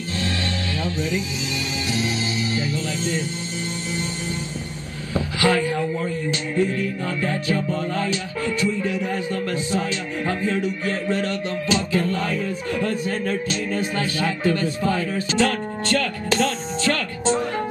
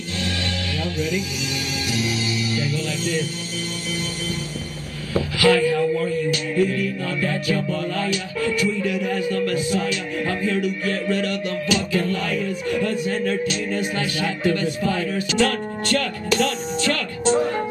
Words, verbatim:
Y'all ready? Gotta go like this. Hi, how are you? Eating on that jambalaya, treated as the messiah. I'm here to get rid of the fucking liars, as entertainers slash activist fighters. None, chuck, none, chuck.